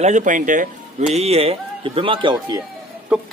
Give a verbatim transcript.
पहला जो पॉइंट है वो यही है कि बीमा क्या होती है। तो